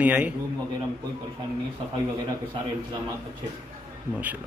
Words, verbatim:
नहीं आई, रूम वगैरह में कोई परेशानी नहीं, सफाई वगैरह के सारे इंतजाम अच्छे से माशाल्लाह।